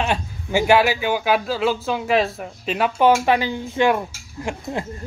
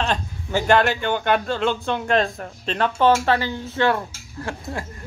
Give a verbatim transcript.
May galit yung wakad lugsong guys. Pinapon taning sure.